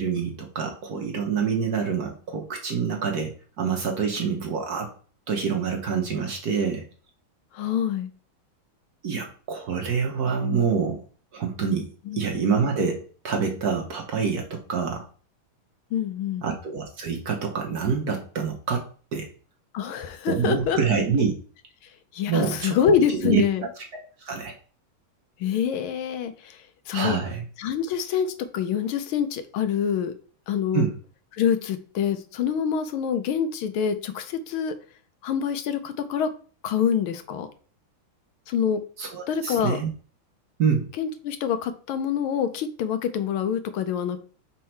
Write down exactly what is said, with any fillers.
ルミンとか、こういろんなミネラルがこう口の中で甘さと一緒にブワーッと広がる感じがして、はい。いや、これはもう本当に、いや、今まで食べたパパイヤとか、うんうん。あとはスイカとか何だったのかってあ、思うくらいに、いや、もうすごいで食事になっすね。ちまいましたね。ええ、そのはい。さんじゅっセンチとかよんじゅっセンチある、あの、うん。フルーツって、そのままその現地で直接販売してる方から買うんですか？その、そうで誰かすね。うん。現地の人が買ったものを切って分けてもらうとかではな